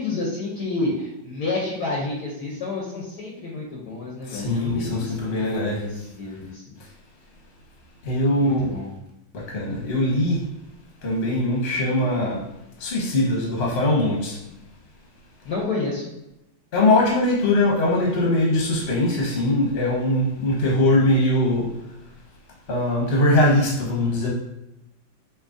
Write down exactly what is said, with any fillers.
assim que mexe com a gente assim são, são sempre muito bons, né, velho? Sim, são Eu sempre bem sinto legais. esse peso, assim. Muito Eu. bom. Bacana. Eu li também um que chama Suicidas, do Rafael Montes. Não conheço. É uma ótima leitura, é uma leitura meio de suspense, assim, é um, um terror meio. ah, um terror realista, vamos dizer